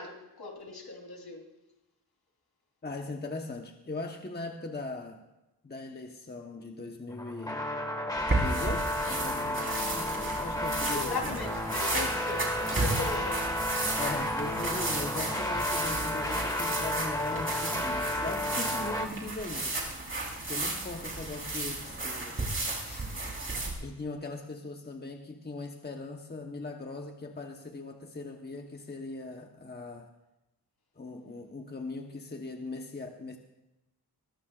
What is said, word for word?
com a política no Brasil? Ah, isso é interessante. Eu acho que na época da, da eleição de dois mil e quinze... Exatamente. Tem muito pouco essa E tinham aquelas pessoas também que tinham uma esperança milagrosa que apareceria uma terceira via, que seria a, um, um, um caminho que seria messia,